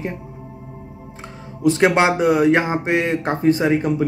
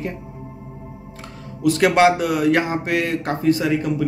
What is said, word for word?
ठीक है। उसके बाद यहाँ पे काफी सारी कंपनी